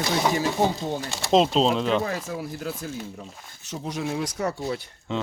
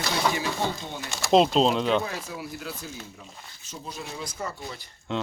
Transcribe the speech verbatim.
Полтони. Полтони, так. Відкривається він гідроциліндром, щоб уже не вискакувати.